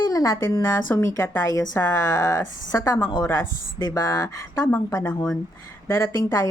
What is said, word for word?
Kailan natin na sumikat tayo sa sa tamang oras, 'di ba? Tamang panahon. Darating tayo